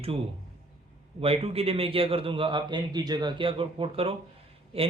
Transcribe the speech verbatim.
to Y to के लिए मैं क्या कर दूंगा, आप एन की जगह क्या पुट करो, एन